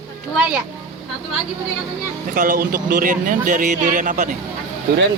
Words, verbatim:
Dua ya? Satu lagi punya katanya. Ini kalau untuk duriannya dari durian apa nih? Durian